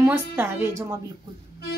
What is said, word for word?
મસ્ત આવે જમા બિલકુલ।